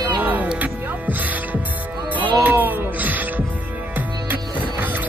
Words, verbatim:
오. 오.